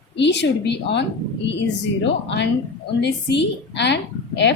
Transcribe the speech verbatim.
E should be on, E is zero, and only C and F